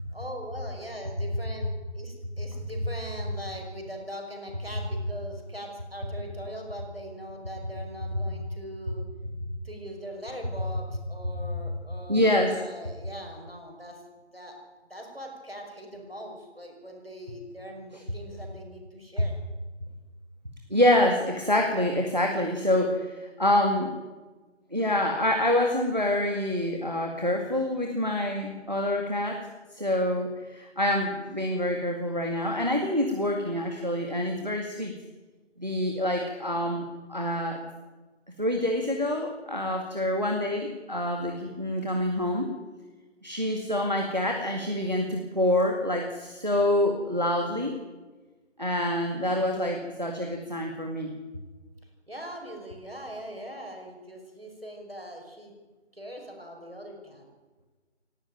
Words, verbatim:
Oh well, yeah, it's different. It's, it's different, like with a dog and a cat, because cats are territorial, but they know that they're not going to to use their letterbox or or Yes. uh, yeah, no, that's that that's what cats hate the most, like when they there are things that they need to share. Yes, exactly, exactly. So, um, yeah, I, I wasn't very uh, careful with my other cat, so I am being very careful right now, and I think it's working actually, and it's very sweet. The like um uh three days ago, after one day of the kitten coming home, she saw my cat and she began to purr like so loudly, and that was like such a good sign for me. Yeah, obviously, yeah, yeah, yeah, because she's saying that she cares about the other cat.